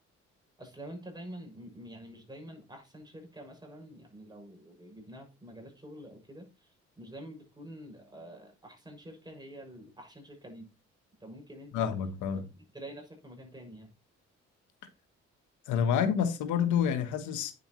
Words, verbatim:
اصل لو انت دايما م- يعني مش دايما احسن شركة مثلا، يعني لو جبناها في مجالات شغل او كده، مش دايما بتكون آه، احسن شركة هي ال- احسن شركة ليك. انت ممكن انت فاهمك فاهم. تلاقي نفسك في مكان تاني يعني. انا معاك بس برضو يعني حاسس